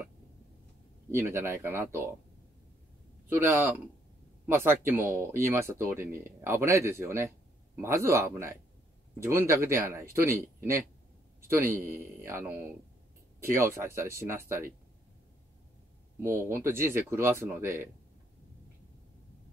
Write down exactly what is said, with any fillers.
いいのじゃないかなと。それは、まあさっきも言いました通りに危ないですよね。まずは危ない。自分だけではない。人にね、人に、あの、怪我をさせたり死なせたり。もうほんと人生狂わすので、